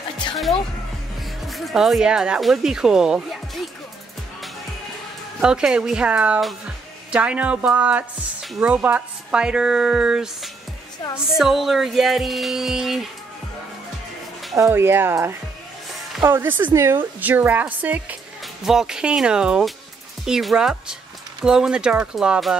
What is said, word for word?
a tunnel. Oh yeah, that would be cool. Yeah, pretty cool. Okay, we have Dinobots, robot spiders, Zombie. Solar Yeti. Oh yeah. Oh, this is new. Jurassic volcano erupt, glow in the dark lava.